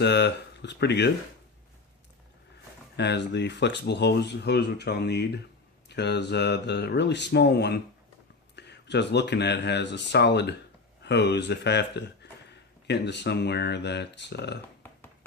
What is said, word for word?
uh, looks pretty good. Has the flexible hose, hose which I'll need, because uh, the really small one, which I was looking at, has a solid hose if I have to get into somewhere that's uh,